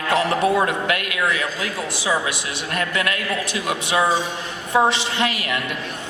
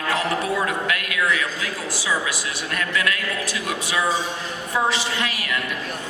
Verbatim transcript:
on the board of Bay Area Legal Services and have been able to observe firsthand